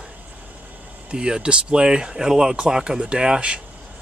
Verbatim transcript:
the uh, display analog clock on the dash.